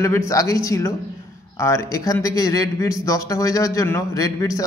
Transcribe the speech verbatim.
bits আগেই ছিল আর এখান থেকে রেড বিটস দশটা হয়ে যাওয়ার জন্য রেড বিটস